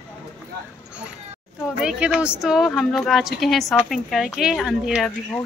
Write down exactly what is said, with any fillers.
तो देखिए दोस्तों, हम लोग आ चुके हैं शॉपिंग करके, अंधेरा भी हो